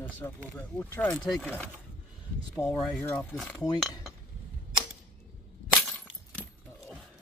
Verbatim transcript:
this up a little bit. We'll try and take a spall right here off this point.